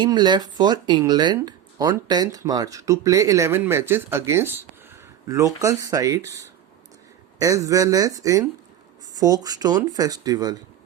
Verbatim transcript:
Team left for England on tenth March to play eleven matches against local sides as well as in Folkestone Festival.